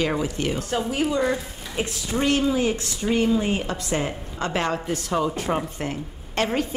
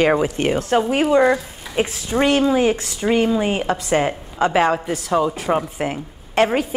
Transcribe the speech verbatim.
share with you. So we were extremely, extremely upset about this whole Trump thing. Everything